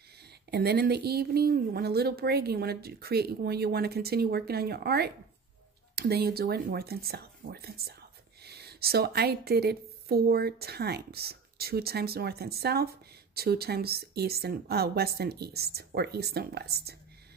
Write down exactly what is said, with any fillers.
And then in the evening, you want a little break, you want to create, when you want to continue working on your art, then you do it north and south, north and south. So I did it four times, two times north and south, two times east and uh, west and east, or east and west.